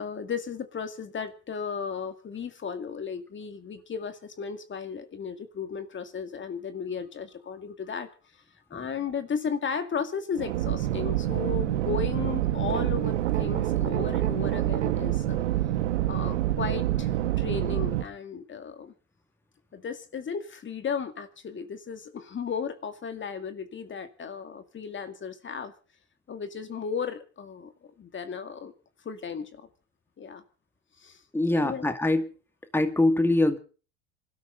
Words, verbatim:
uh, this is the process that uh, we follow. Like we we give assessments while in a recruitment process, and then we are judged according to that. And this entire process is exhausting, so going all over the things over and over again is uh, uh, quite draining. And uh, this isn't freedom, actually. This is more of a liability that uh, freelancers have, uh, which is more uh, than a full-time job. Yeah. Yeah, Yeah. I, I, I totally agree.